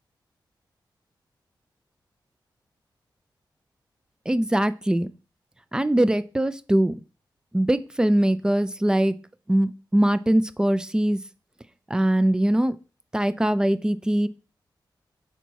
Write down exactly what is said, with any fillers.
Exactly. And directors too. Big filmmakers like M- Martin Scorsese and, you know, Taika Waititi